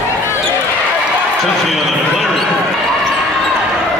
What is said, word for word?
Touchdown, Clarence.